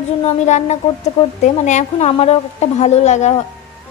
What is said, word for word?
জন্য আমি রান্না করতে করতে মানে এখন আমারও একটা ভালো লাগা